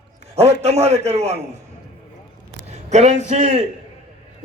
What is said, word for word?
હવે તમારે કરવાનું કરન્સી